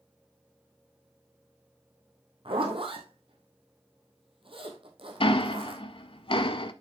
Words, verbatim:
(no speech)